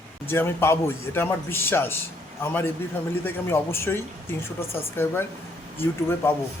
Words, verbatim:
যে আমি পাবোই, এটা আমার বিশ্বাস। আমার এফবি ফ্যামিলি থেকে আমি অবশ্যই তিনশোটা সাবস্ক্রাইবার ইউটিউবে পাবো।